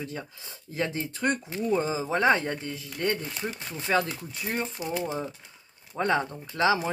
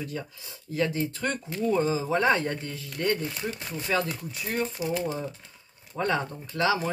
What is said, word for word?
Je veux dire, il y a des trucs où, euh, voilà, il y a des gilets, des trucs, il faut faire des coutures, faut, euh, voilà. Donc là, moi,